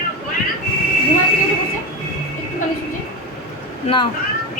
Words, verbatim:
না